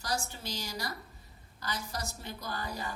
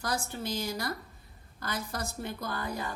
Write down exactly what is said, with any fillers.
first में है ना, आज फर्स्ट में को आज